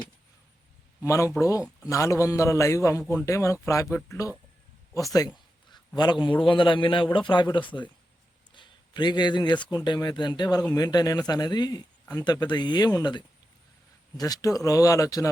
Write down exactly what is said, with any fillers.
మనం ఇప్పుడు నాలుగు వందల లైవ్ అమ్ముకుంటే మనకు ప్రాఫిట్లు వస్తాయి, వాళ్ళకు మూడు వందలు అమ్మినా కూడా ప్రాఫిట్ వస్తుంది. ఫ్రీ గేజింగ్ చేసుకుంటే ఏమవుతుందంటే వాళ్ళకు మెయింటెనెన్స్ అనేది అంత పెద్ద ఏం ఉండదు. జస్ట్ రోగాలు వచ్చిన